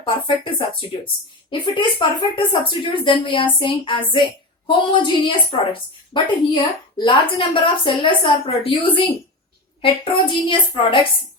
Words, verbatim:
perfect substitutes. If it is perfect substitutes, then we are saying as a homogeneous products. But here large number of sellers are producing heterogeneous products.